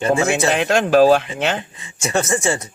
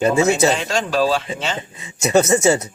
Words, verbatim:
Pemerintah itu kan bawahnya jawab saja.